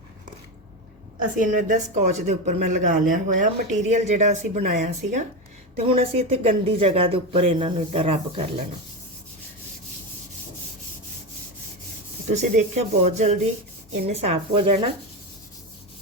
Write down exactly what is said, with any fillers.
ਅਸੀਂ ਇਹਨੂੰ ਇਦਾਂ ਸਕੌਚ ਦੇ ਉੱਪਰ ਮੈਂ ਲਗਾ ਲਿਆ ਹੋਇਆ ਮਟੀਰੀਅਲ ਜਿਹੜਾ ਅਸੀਂ ਬਣਾਇਆ ਸੀਗਾ ਤੇ ਹੁਣ ਅਸੀਂ ਇੱਥੇ ਗੰਦੀ ਜਗ੍ਹਾ ਦੇ ਉੱਪਰ ਇਹਨਾਂ ਨੂੰ ਇਦਾਂ ਰੱਬ ਕਰ ਲੈਣਾ। ਤੁਸੀਂ ਦੇਖਿਆ ਬਹੁਤ ਜਲਦੀ ਇਹਨੇ ਸਾਫ਼ ਹੋ ਜਾਣਾ।